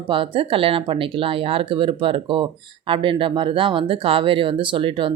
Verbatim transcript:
பார்த்து கல்யாணம் பண்ணிக்கலாம், யாருக்கு விருப்பம் இருக்கோ அப்படின்ற மாதிரி தான் வந்து காவேரி வந்து சொல்லிட்டு வந்து